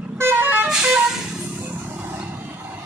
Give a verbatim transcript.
(no speech)